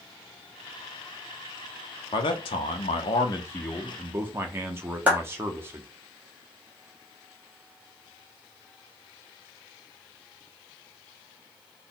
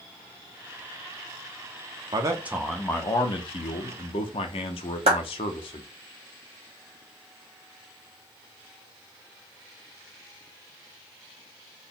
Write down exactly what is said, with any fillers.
By that time, my arm had healed and both my hands were at my service again.